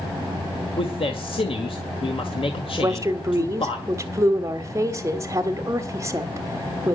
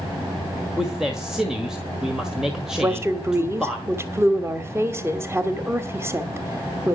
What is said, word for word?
With their sinews, we must make a change. Western breeze, which blew in our faces, had an earthy scent.